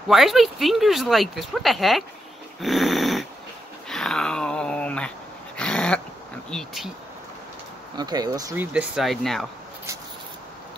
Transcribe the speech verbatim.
Why is my fingers like this? What the heck? Home. I'm E T Okay, let's read this side now.